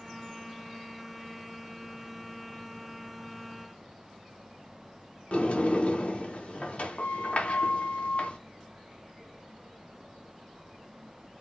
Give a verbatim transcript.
(no speech)